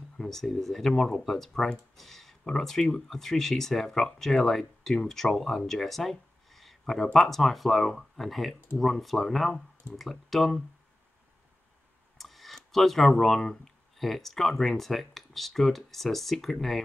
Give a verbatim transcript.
Obviously there's a hidden one called Birds of Prey. I've got three three sheets here. I've got J L A, Doom Patrol and J S A. If I go back to my flow and hit run flow now and click done, flow's going to run. It's got a green tick, which is good. It says secret name